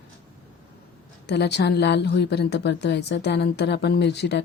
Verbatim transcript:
त्याला छान लाल होईपर्यंत परतवायचं. त्यानंतर आपण मिरची टाक